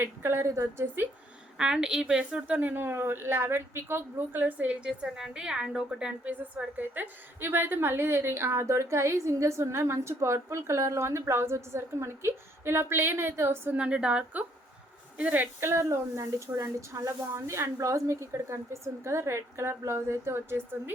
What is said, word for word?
Red colour ఇది వచ్చేసి. And ఈ బేస్డ్తో నేను eleven peacock blue colour sale చేశానండి. అండ్ ఒక టెన్ పీసెస్ వరకు అయితే ఇవైతే మళ్ళీ దొరికాయి, సింగిల్స్ ఉన్నాయి. మంచి పర్పుల్ కలర్లో ఉంది. బ్లౌజ్ వచ్చేసరికి మనకి ఇలా ప్లెయిన్ అయితే వస్తుందండి డార్క్. ఇది రెడ్ కలర్లో ఉందండి, చూడండి చాలా బాగుంది. అండ్ బ్లౌజ్ మీకు ఇక్కడ కనిపిస్తుంది కదా, రెడ్ కలర్ బ్లౌజ్ అయితే వచ్చేస్తుంది.